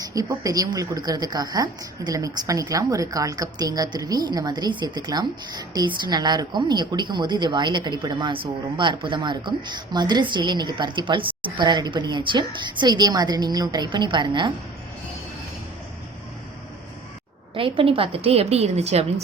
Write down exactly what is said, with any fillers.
இப்போ பெரியவங்களுக்கு கொடுக்கறதுக்காக இதில் மிக்ஸ் பண்ணிக்கலாம். ஒரு கால் கப் தேங்காய் துருவி இந்த மாதிரி சேர்த்துக்கலாம். டேஸ்ட் நல்லாயிருக்கும். நீங்கள் குடிக்கும்போது இது வாயில் கடிப்படுமா, ஸோ ரொம்ப அற்புதமாக இருக்கும். மதுரை ஸ்டைலில் இன்றைக்கி பருத்திப்பால் சூப்பராக ரெடி பண்ணியாச்சு. ஸோ இதே மாதிரி நீங்களும் ட்ரை பண்ணி பாருங்கள். ட்ரை பண்ணி பார்த்துட்டு எப்படி இருந்துச்சு அப்படின்னு